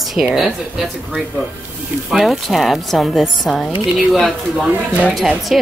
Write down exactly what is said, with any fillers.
here. That's a, that's a great book. You can find no tabs on this side. Can you, uh, through Long Beach? No tabs here.